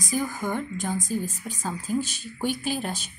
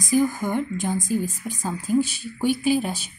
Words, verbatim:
As you heard Johnsy whisper something, she quickly rushed